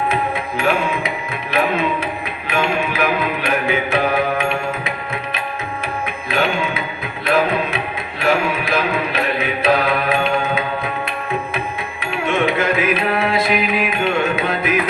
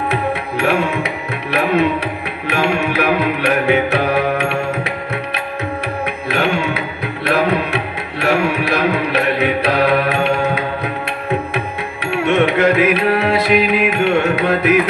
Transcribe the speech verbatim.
లం లం లం లం లలిత లం లం లం లం లలిత దుర్గదినాశిని దుర్మతి